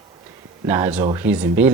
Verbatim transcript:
Nazo hizi mbili